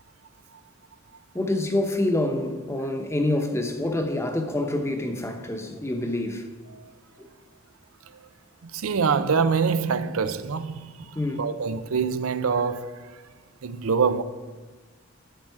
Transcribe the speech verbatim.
What is your feel on on any of this? What are the other contributing factors you believe? See, uh, there are many factors, you know, for Hmm. the increasement of the global